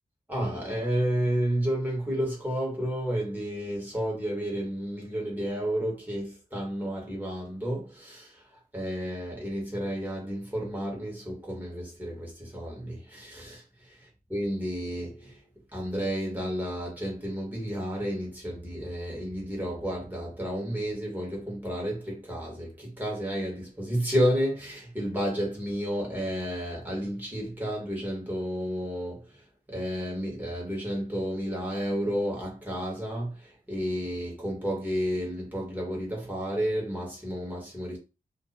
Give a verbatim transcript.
Ah, ehm, il giorno in cui lo scopro e di so di avere un milione di euro che stanno arrivando, ehm, inizierei ad informarmi su come investire questi soldi. Quindi andrei dall'agente immobiliare e inizio a di ehm, e gli dirò: "Guarda, tra un mese voglio comprare tre case. Che case hai a disposizione?" Il budget mio è all'incirca duecento ehm, mi ehm, duecentomila euro a casa e con poche l pochi lavori da fare, massimo massimo ris